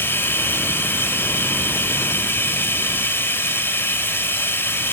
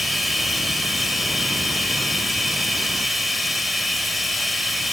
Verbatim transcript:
(no speech)